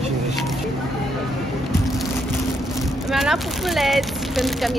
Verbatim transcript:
Îmi-am luat pufuleț pentru că mi